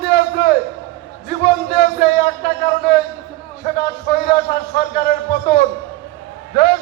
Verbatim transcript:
জীবন দিয়েছে একটা কারণে, সেটা স্বৈরাচার সরকারের পতন।